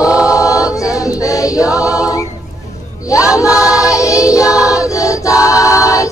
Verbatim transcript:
真悲忧，要么一样的大。